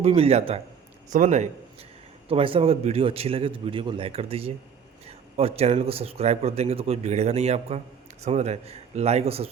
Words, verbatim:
भी मिल जाता है, समझ रहे। तो भाई साहब अगर वीडियो अच्छी लगे तो वीडियो को लाइक कर दीजिए और चैनल को सब्सक्राइब कर देंगे तो कोई बिगड़ेगा नहीं आपका, समझ रहे हैं। लाइक और